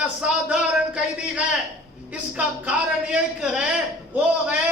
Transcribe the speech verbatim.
साधारण कैदी है। इसका कारण एक है, वो है